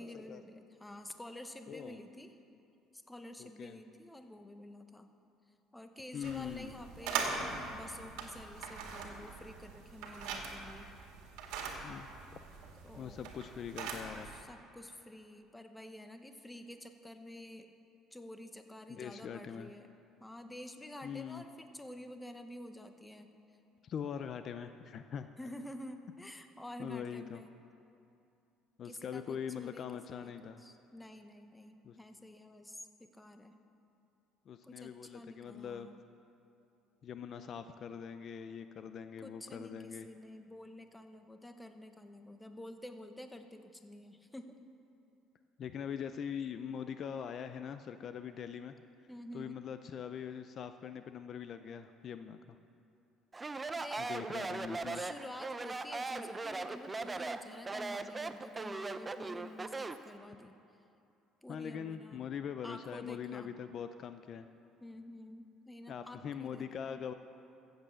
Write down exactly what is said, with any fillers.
हाँ स्कॉलरशिप भी मिली थी, स्कॉलरशिप भी दी थी और वो भी मिला था। और केजरीवाल ने यहाँ पे बसों की सर्विसेज वगैरह वो फ्री कर रखे महिलाओं के लिए, वो सब कुछ फ्री करते जा रहा है, सब कुछ फ्री। पर वही है ना कि फ्री के चक्कर में चोरी चकारी ज़्यादा बढ़ रही है। हाँ देश भी घाटे में और फिर चोरी वगैरह भी हो जाती है तो और घाटे में और घाटे में उसका भी कोई मतलब काम अच्छा नहीं था। नहीं नहीं नहीं ऐसा ही है, बस बेकार है। उसने भी बोला था कि मतलब यमुना साफ कर देंगे, ये कर देंगे, वो कर देंगे। नहीं बोलने का अलग होता है, करने का अलग होता है। बोलते बोलते करते कुछ नहीं है। लेकिन अभी जैसे ही मोदी का आया है ना सरकार अभी दिल्ली में, तो भी मतलब अच्छा अभी साफ करने पे नंबर भी लग गया यमुना का। हाँ लेकिन मोदी पे भरोसा है, मोदी ने अभी तक बहुत काम किया है। आपने मोदी का